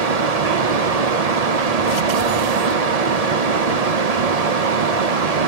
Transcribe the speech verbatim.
(no speech)